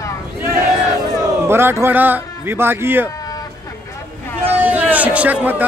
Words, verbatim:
मराठवाडा विभागीय शिक्षक मतदार